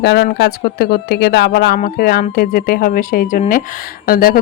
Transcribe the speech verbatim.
কারণ কাজ করতে করতে গিয়ে আবার আমাকে আনতে যেতে হবে, সেই জন্যে দেখো